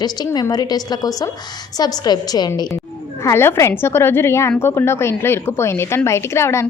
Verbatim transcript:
Interesting memory టెస్ట్ల కోసం subscribe చేయండి. Hello friends, ఒకరోజు రియా అనుకోకుండా ఒక ఇంట్లో ఇరుక్కుపోయింది. తను బయటికి రావడానికి